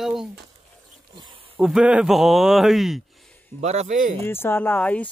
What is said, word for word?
अबे भाई बर्फ है ये साला आइस